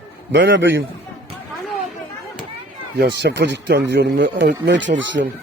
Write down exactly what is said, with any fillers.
Ben ebeyim. Ya şakacıktan diyorum ve öğretmeye çalışıyorum.